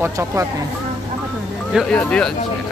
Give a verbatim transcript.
Oh, coklat nih. Yuk, yuk, yuk.